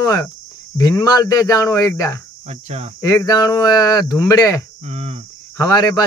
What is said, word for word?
भिनमाल दे जानो एक दा अच्छा एक जानो धुमड़े हमारे पास